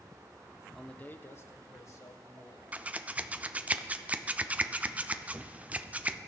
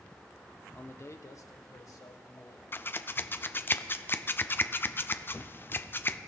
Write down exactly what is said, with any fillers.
On the day, dust and hail settled on the land.